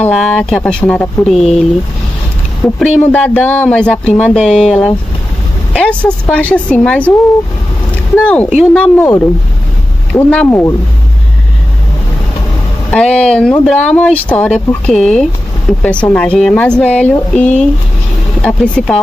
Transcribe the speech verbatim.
lá, que é apaixonada por ele. O primo da Damas, a prima dela. Essas partes assim, mas o... Não, e o namoro? O namoro. É, no drama a história é porque o personagem é mais velho e a principal